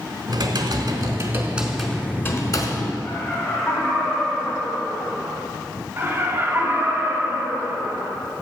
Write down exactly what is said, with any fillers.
(no speech)